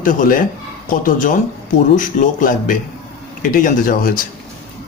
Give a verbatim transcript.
করতে হলে কতজন পুরুষ লোক লাগবে এটাই জানতে চাওয়া হয়েছে।